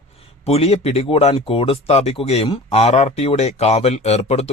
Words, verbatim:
പുലിയെ പിടികൂടാൻ കോഡ് സ്ഥാപിക്കുകയും ആർ ആർ ടിയുടെ കാവൽ ഏർപ്പെടുത്തുകയും